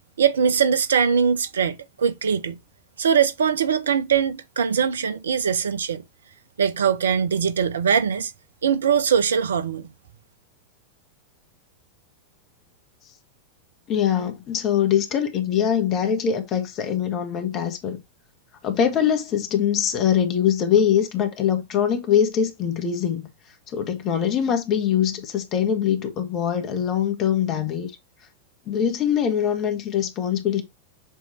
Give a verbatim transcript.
Yet misunderstandings spread quickly too. So responsible content consumption is essential. Like how can digital awareness improve social harmony? Yeah, so digital India indirectly affects the environment as well. Uh, paperless systems uh, reduce the waste, but electronic waste is increasing. So technology must be used sustainably to avoid a long-term damage. Do you think the environmental responsibility